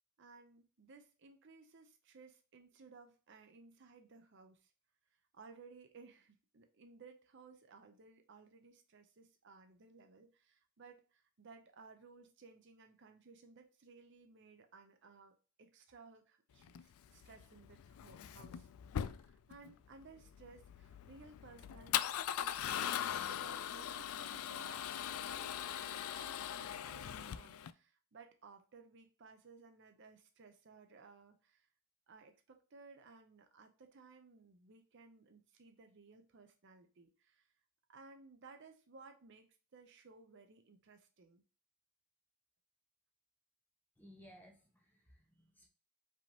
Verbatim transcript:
and this increases stress instead of uh, inside the house. Already in that house already, already stress is another level, but that uh, rules changing and confusion that's really made an uh, extra stress in that hou- house. And under stress, real personality starts showing. Not immediately, not from birth, but after week passes and the stress are uh, uh, expected, and at the time we can see the real personality. And that is what makes the show very interesting. Yes.